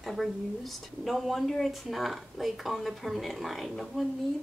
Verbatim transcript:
ever used. No wonder it's not like on the permanent line. No one needs